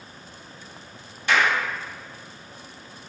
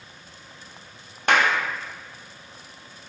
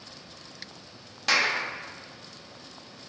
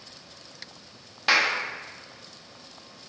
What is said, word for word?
(no speech)